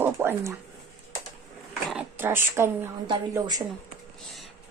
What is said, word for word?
upuan niya. Uh, trash can niya. Ang daming lotion. Oh.